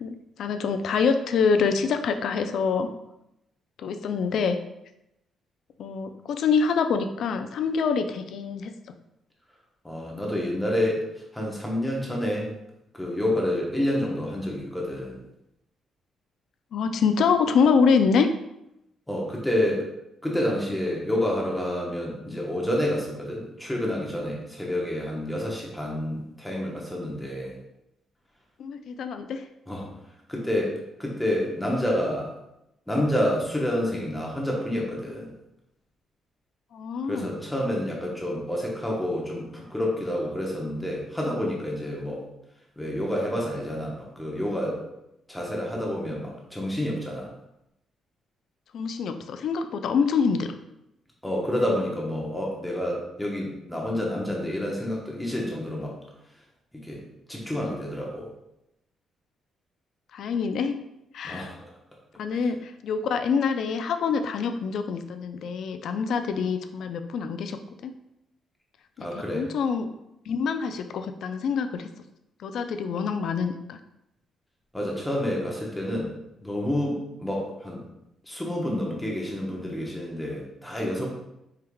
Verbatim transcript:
음 나는 좀 다이어트를 시작할까 해서 또 있었는데 어 꾸준히 하다 보니까 삼 개월이 되긴 했어. 어 나도 옛날에 한 삼 년 전에 그 요가를 일 년 정도 한 적이 있거든. 아 진짜? 어 정말 오래 했네? 어 그때 그때 당시에 요가하러 가면 이제 오전에 갔었거든. 출근하기 전에 새벽에 한 여섯 시 반 타임을 갔었는데 정말 대단한데? 어 그때 그때 남자가 남자 수련생이 나 혼자뿐이었거든. 그래서 아. 처음에는 약간 좀 어색하고 좀 부끄럽기도 하고 그랬었는데 하다 보니까 이제 뭐 왜 요가 해 봐서 알잖아. 막 그 요가 자세를 하다 보면 막 정신이 없잖아. 정신이 없어. 생각보다 엄청 힘들어. 어 그러다 보니까 뭐 '어 내가 여기 나 혼자 남잔데.' 이런 생각도 있을 정도로 막 이렇게 집중하게 되더라고. 다행이네. 아. 나는 요가 옛날에 학원을 다녀본 적은 있었는데 남자들이 정말 몇 분 안 계셨거든. 아 근데 그래? 엄청 민망하실 것 같다는 생각을 했었어. 여자들이 워낙 많으니까. 맞아. 처음에 갔을 때는 너무 막 한 스무 분 넘게 계시는 분들이 계시는데 다 여성